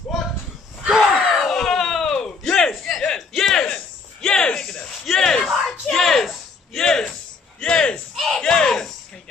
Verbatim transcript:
What? Oh! Yes! Yes! Yes! Yes! Yes! Yes! Yes! Yes! Yes!